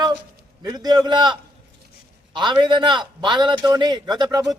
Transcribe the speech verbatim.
నిరుద్యోగుల ఆవేదన బాధలతోని గత ప్రభుత్వం